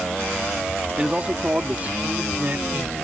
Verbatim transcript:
It is also called the